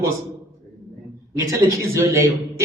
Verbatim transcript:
Nkosi ngithele inhliziyo leyo